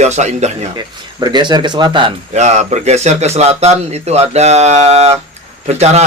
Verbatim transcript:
biasa indahnya. Oke. Bergeser ke selatan. Ya, bergeser ke selatan itu ada Bencara.